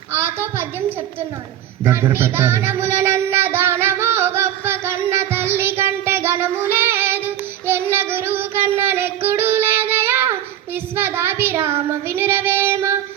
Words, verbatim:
ఆతో పద్యం చెప్తున్నాను. దానములనన్న దానమో గొప్ప కన్న తల్లి కంటే గణము లేదు, ఎన్న గురువు కన్న నెక్కుడు లేదయా, విశ్వదాభిరామ వినురవేమ.